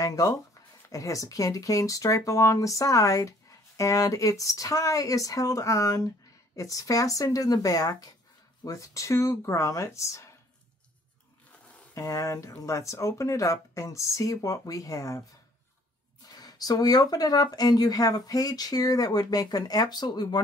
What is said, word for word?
angle. It has a candy cane stripe along the side, and its tie is held on. It's fastened in the back with two grommets. And let's open it up and see what we have. So we open it up and you have a page here that would make an absolutely wonderful